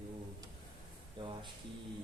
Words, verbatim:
Eu, eu acho que